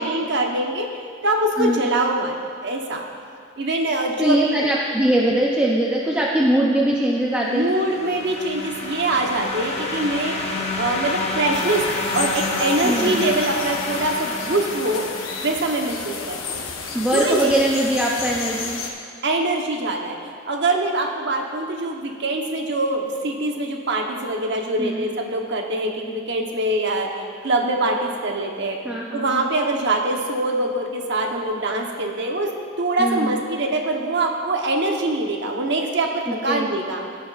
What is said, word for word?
नहीं कर देंगे तो आप उसको हुँ। जलाओ मत, ऐसा। इवन तो जो ये सारे आपके बिहेवियरल चेंजेज़ हैं, कुछ आपके मूड में भी चेंजेज़ आते हैं? मूड में भी चेंजेस ये आ जाते हैं क्योंकि मैं अ, मतलब फ्रेशनेस और एक एनर्जी लेवल अपना थोड़ा-सा बूस्ट हो, वैसा मैं महसूस करती हूँ। तो वर्क मैं ये वगैरह में भी आपका एनर्जी एनर्जी ज़्यादा है। अगर मैं आपको बात कहूँ तो जो वीकेंड्स में जो सिटीज़ में जो पार्टीज़ वगैरह जो रहते हैं, सब लोग करते हैं कि वीकेंड्स में या क्लब में पार्टीज़ कर लेते हैं। हाँ, तो हाँ, वहाँ हाँ। पे अगर जाते हैं शोर-वगोर के साथ हम लोग डांस खेलते हैं, वो थोड़ा-सा हुँ, मस्ती रहता है पर वो आपको एनर्जी नहीं देगा, वो नेक्स्ट डे आपको ओके। थकान देगा।